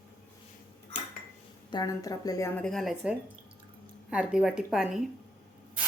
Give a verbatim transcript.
त्यानंतर आपल्याला यामध्ये घालायचं आहे अर्धी वाटी पाणी,